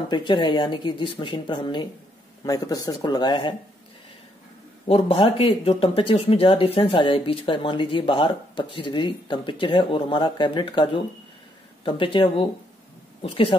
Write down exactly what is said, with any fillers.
Temperature है, यानी कि जिस मशीन पर हमने माइक्रो प्रोसेसर को लगाया है, और बाहर के जो टेम्परेचर उसमें ज्यादा डिफरेंस आ जाए बीच का। मान लीजिए बाहर पच्चीस डिग्री टेम्परेचर है और हमारा कैबिनेट का जो टेम्परेचर है वो उसके हिसाब